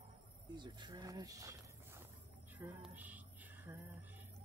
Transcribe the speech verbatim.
These are trash, trash, trash.